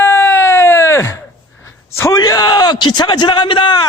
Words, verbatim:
서울역 기차가 지나갑니다.